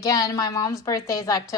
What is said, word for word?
Again, my mom's birthday is October